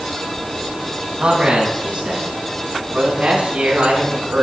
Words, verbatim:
"Comrades," he said, "for the past year I have encouraged